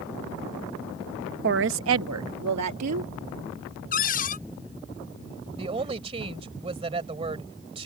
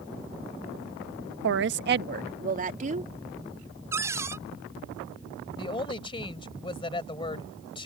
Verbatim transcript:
Horace Edward. Will that do? The only change was that at the word